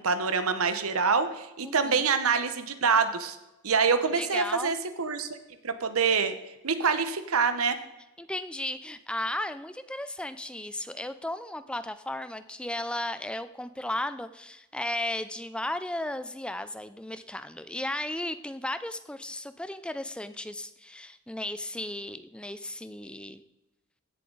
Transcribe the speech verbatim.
panorama mais geral e também análise de dados. E aí eu comecei Legal. a fazer esse curso aqui para poder me qualificar, né? Entendi. Ah, é muito interessante isso. Eu estou numa plataforma que ela é o compilado é, de várias I As aí do mercado. E aí tem vários cursos super interessantes nesse, nesse,